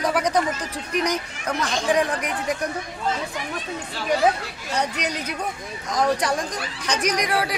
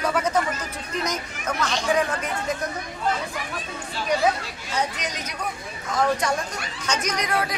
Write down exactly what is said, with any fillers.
पाखे तो मत छुट्टी नहीं तो मो हाथ में लगे देखो समस्त मिसिक आज एलिजिबल आ चलतु हाजिर रोड